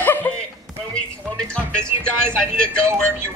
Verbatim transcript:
When we when we come visit you guys, I need to go wherever you